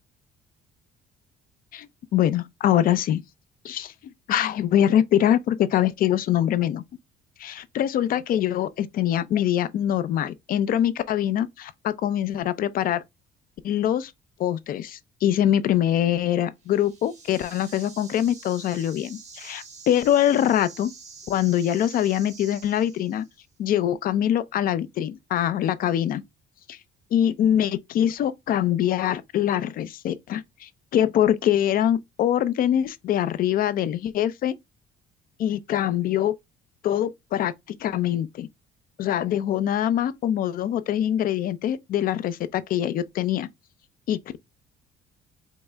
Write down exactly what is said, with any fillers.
Bueno, ahora sí. Ay, voy a respirar porque cada vez que digo su nombre me enojo. Resulta que yo eh, tenía mi día normal. Entro a mi cabina a comenzar a preparar los postres. Hice mi primer grupo, que eran las fresas con crema, y todo salió bien. Pero al rato, cuando ya los había metido en la vitrina, llegó Camilo a la vitrina, a la cabina, y me quiso cambiar la receta, que porque eran órdenes de arriba del jefe y cambió todo prácticamente. O sea, dejó nada más como dos o tres ingredientes de la receta que ya yo tenía. Y